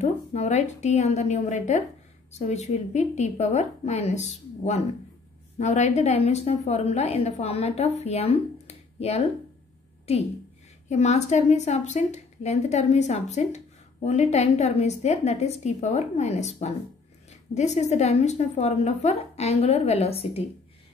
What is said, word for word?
two. Now write t on the numerator, so which will be t power minus one. Now write the dimensional formula in the format of m, l, t. Here mass term is absent, length term is absent, only time term is there, that is t power minus one. This is the dimensional formula for angular velocity.